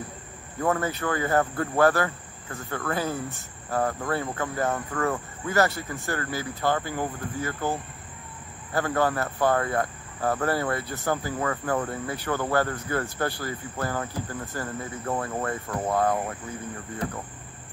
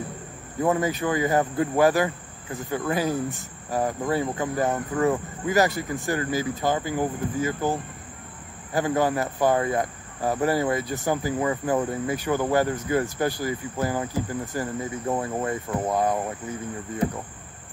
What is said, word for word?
You want to make sure you have good weather, because if it rains, uh, the rain will come down through. We've actually considered maybe tarping over the vehicle. Haven't gone that far yet. Uh, but anyway, just something worth noting. Make sure the weather's good, especially if you plan on keeping this in and maybe going away for a while, like leaving your vehicle.